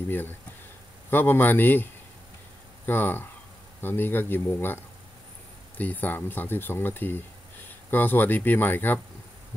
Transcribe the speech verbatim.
มีอะไรก็ประมาณนี้ก็ตอนนี้ก็กี่โมงละตีสามสามสิบสองนาทีก็สวัสดีปีใหม่ครับ